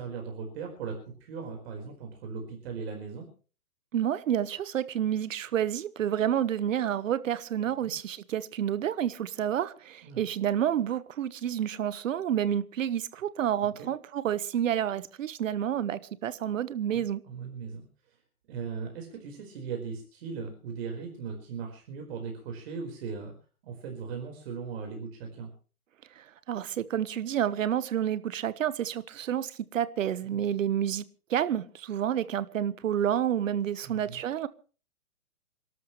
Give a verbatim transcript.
servir de repère pour la coupure, heu, par exemple entre l'hôpital et la maison? Ouais, bien sûr, c'est vrai qu'une musique choisie peut vraiment devenir un repère sonore aussi efficace qu'une odeur, il faut le savoir. Et Mmh. finalement, beaucoup utilisent une chanson ou même une playlist courte hein, en rentrant OK. pour euh, signaler à leur esprit finalement bah, qu'ils passent en mode Ouais, maison. en mode maison. Heu, est-ce que tu sais s'il y a des styles ou des rythmes qui marchent mieux pour décrocher ou c'est, heu, en fait vraiment selon, heu, les goûts de chacun? Alors c'est comme tu le dis, hein, vraiment selon les goûts de chacun, c'est surtout selon ce qui t'apaise. Mais les musiques calmes, souvent avec un tempo lent ou même des sons Mmh. naturels,